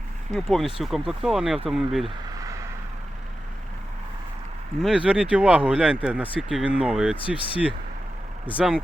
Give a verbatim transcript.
Ну, повністю укомплектований автомобіль. Ну і зверніть увагу, гляньте, наскільки він новий. Оці всі замки.